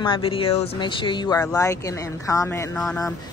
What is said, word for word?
My videos, make sure you are liking and commenting on them.